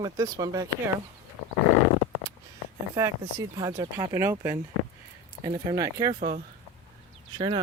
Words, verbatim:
with this one back here. In fact, the seed pods are popping open, and if I'm not careful, sure enough,